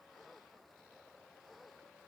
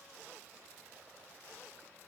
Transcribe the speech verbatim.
(no speech)